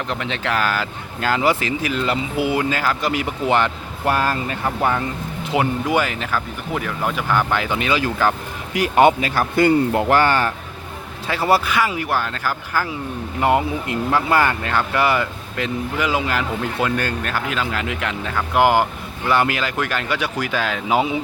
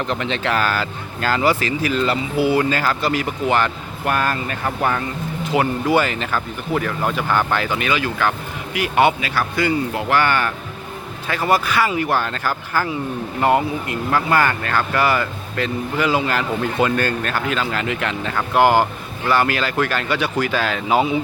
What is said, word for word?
กับบรรยากาศงานวศิลป์ถิ่นลำพูนนะครับก็มีประกวดกวางนะครับกวางชนด้วยนะครับอีกสักครู่เดี๋ยวเราจะพาไปตอนนี้เราอยู่กับพี่ออฟนะครับซึ่งบอกว่าใช้คำว่าคั่งดีกว่านะครับคั่งน้องอุ๊งอิงมากๆนะครับก็เป็นเพื่อนโรงงานผมอีกคนนึงนะครับที่ทำงานด้วยกันนะครับก็เวลามีอะไรคุยกันก็จะคุยแต่น้องอุ๊ง